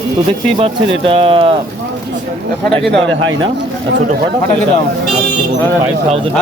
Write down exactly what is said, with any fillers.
তো দেখতেই পাচ্ছেন এটা ফাটাকি দাম হাই না ছোট ফাটা ফাটাকি দাম ফাইভ থাউজেন্ড